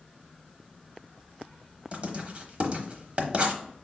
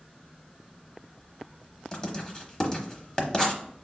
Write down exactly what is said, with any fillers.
(no speech)